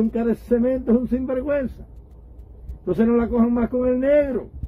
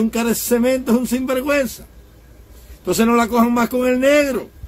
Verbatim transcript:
Un carecimiento es un sinvergüenza. Entonces no la cojan más con el negro.